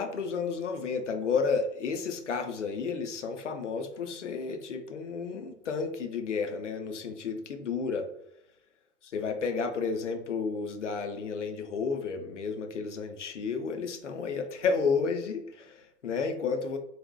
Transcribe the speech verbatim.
para os anos noventa. Agora, esses carros aí, eles são famosos por ser tipo um tanque de guerra, né? No sentido que dura. Você vai pegar, por exemplo, os da linha Land Rover, mesmo aqueles antigos, eles estão aí até hoje, né? Enquanto